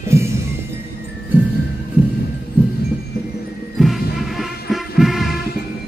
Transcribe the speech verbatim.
(no speech)